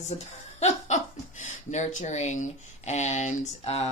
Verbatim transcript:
is about nurturing and um,